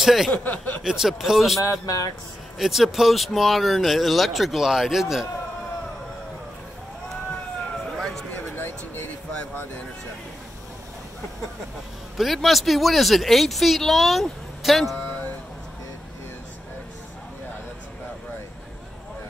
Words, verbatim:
a, it's a post. It's a Mad Max. It's a postmodern Electroglide, isn't it? Reminds me of a nineteen eighty-five Honda Interceptor. But it must be, what is it, eight feet long? Ten? Uh, it is, yeah, that's about right. Yeah.